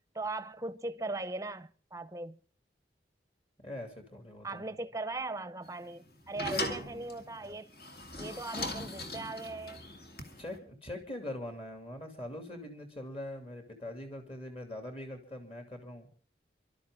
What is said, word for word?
तो आप खुद चेक करवाइए ना साथ में। ए, ऐसे थोड़ी होता आपने है। चेक करवाया वहां का पानी? अरे ऐसे कैसे नहीं होता ये ये तो आप एकदम जिद पे आ गए हैं। चेक चेक क्या करवाना है, हमारा सालों से बिजनेस चल रहा है, मेरे पिताजी करते थे, मेरे दादा भी करता, मैं कर रहा हूँ।